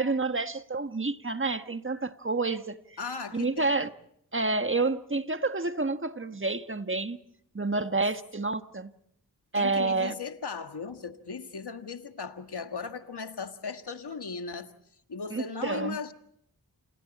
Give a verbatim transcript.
do Nordeste é tão rica, né? Tem tanta coisa. Ah, que muita, é, eu tem tanta coisa que eu nunca provei também do Nordeste, nossa. Tem que me visitar, viu? Você precisa me visitar, porque agora vai começar as festas juninas e você não Então, imagina